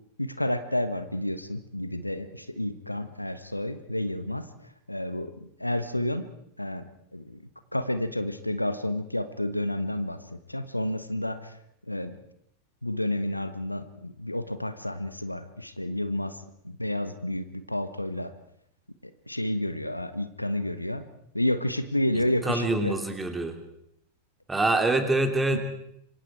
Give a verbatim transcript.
Üç karakter var biliyorsun. Biri de işte İlkan, Ersoy ve Yılmaz. Ersoy'un e, kafede çalıştığı, garsonluk yaptığı dönemden bahsedeceğim. Sonrasında e, bu dönemin ardından bir otopark sahnesi var. İşte Yılmaz beyaz büyük bir paltoyla şeyi görüyor, İlkan'ı görüyor. Ve yakışıklı geliyor. İlkan Yılmaz'ı görüyor. Ha evet evet evet.